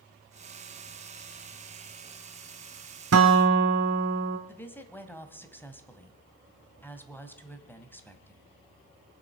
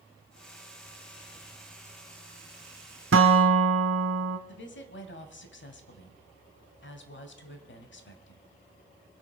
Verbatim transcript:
The visit went off successfully, as was to have been expected.